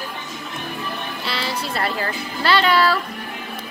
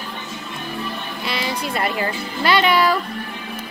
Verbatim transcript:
And she's out of here. Meadow!